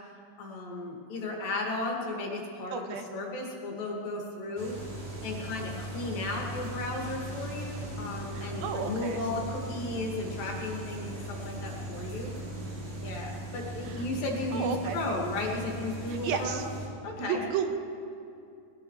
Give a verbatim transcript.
um, either add-ons or maybe it's part of the Okay. service, well, they'll go through and kinda clean out your browser for you, um, and Oh, remove okay. all the cookies and tracking things and stuff like that for you. Yeah, but y you said you use Oh, okay. Chrome, right? You said you use Google Yes. Chrome? Goo Okay. Goo